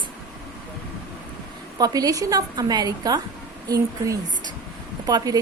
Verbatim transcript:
Population of America increased. The population